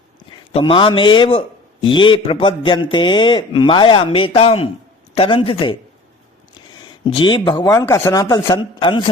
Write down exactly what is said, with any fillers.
तो मामेव ये प्रपद्यन्ते माया मेताम तरंत थे। जी भगवान का सनातन अंश